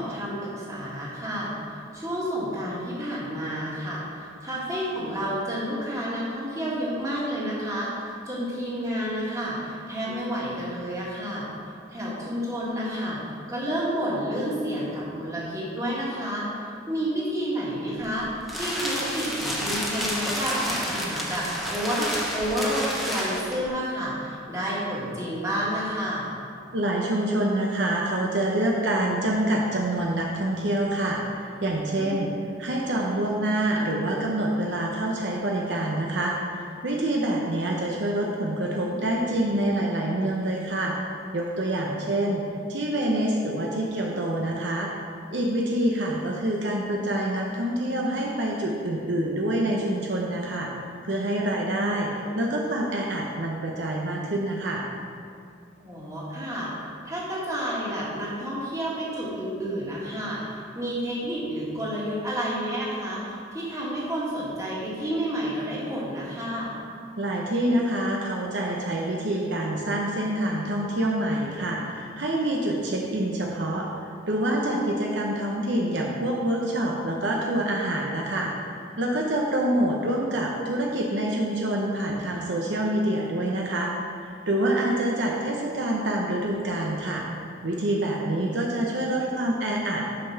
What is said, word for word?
คำปรึกษาค่ะช่วงสงกรานต์ที่ผ่านมาค่ะคาเฟ่ของเราเจอลูกค้านักท่องเที่ยวเยอะมากเลยนะคะจนทีมงานนะคะแทบไม่ไหวกันเลยอะค่ะแถวชุมชนนะคะก็เริ่มบ่นเรื่องเสียงกับมลพิษด้วยนะคะมีวิธีไหนไหมคะที่จะช่วยเป็นแบบแบบโอเวอร์โอเวอร์ไลเซอร์ค่ะได้ผลจริงบ้างนะคะหลายชุมชนนะคะเขาจะเลือกการจำกัดจำนวนนักท่องเที่ยวค่ะอย่างเช่นให้จองล่วงหน้าหรือว่ากำหนดเวลาเข้าใช้บริการนะคะวิธีแบบนี้จะช่วยลดผลกระทบได้จริงในหลายๆเมืองเลยค่ะยกตัวอย่างเช่นที่เวนิสหรือว่าที่เกียวโตนะคะอีกวิธีค่ะก็คือการกระจายนักท่องเที่ยวให้ไปจุดอื่นๆด้วยในชุมชนนะคะเพื่อให้รายได้แล้วก็ความแออัดมันกระจายมากขึ้นนะคะอ๋อค่ะถ้ากระจายแบบนักท่องเที่ยวไปจุดอื่นๆนะคะมีเทคนิคหรือกลยุทธ์อะไรไหมคะที่ทำให้คนสนใจไปที่ใหม่ๆแล้วได้ผลนะคะหลายที่นะคะเขาจะใช้วิธีการสร้างเส้นทางท่องเที่ยวใหม่ค่ะให้มีจุดเช็คอินเฉพาะหรือว่าจัดกิจกรรมท้องถิ่นอย่างพวกเวิร์กช็อปแล้วก็ทัวร์อาหารนะคะแล้วก็จะโปรโมทร่วมกับธุรกิจในชุมชนผ่านทางโซเชียลมีเดียด้วยนะคะหรือว่าอาจจะจัดเทศกาลตามฤดูกาลค่ะวิธีแบบนี้ก็จะช่วยลดความแออัด